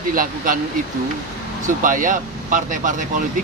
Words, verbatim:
Dilakukan itu supaya partai-partai politik